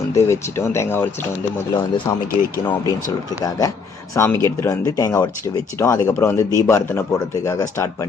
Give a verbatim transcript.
வந்து வச்சுட்டோம். தேங்காய் உடைச்சிட்டு வந்து முதல்ல வந்து சாமிக்கு வைக்கணும் அப்படின்னு சொல்கிறதுக்காக சாமிக்கு எடுத்துகிட்டு வந்து தேங்காய் உடைச்சிட்டு வச்சுட்டோம். அதுக்கப்புறம் வந்து தீபார்த்தனை போடுறதுக்காக ஸ்டார்ட் பண்ணி